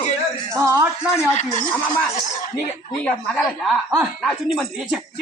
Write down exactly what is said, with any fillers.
ஆட்னா நீ ஆட்டுவீங்க. ஆமாமா நீங்க நீங்க மகாராஜா, நான் சுன்னி மந்திரி.